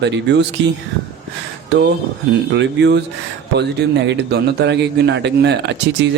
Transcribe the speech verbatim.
Reviews की। तो reviews positive negative दोनों तरह के नाटक में अच्छी चीज़